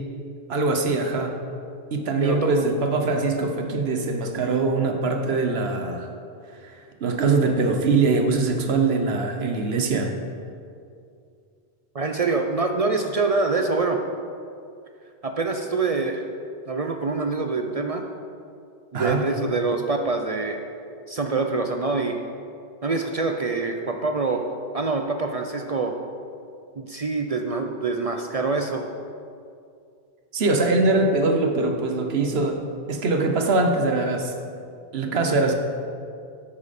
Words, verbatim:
Algo así, ajá. Y también, Pero, pues, el Papa Francisco fue quien desenmascaró una parte de la, los casos de pedofilia y abuso sexual en la, en la iglesia. ah, en serio, no, no había escuchado nada de eso. Bueno, apenas estuve hablando con un amigo del tema, de, de eso, Ajá. de los papas de San Pedro, o sea, ¿no? Y no había escuchado que Juan Pablo, ah, no, el Papa Francisco sí desma- desmascaró eso. Sí, o sea, él no era el pedófilo, pero pues lo que hizo es que lo que pasaba antes era, el caso era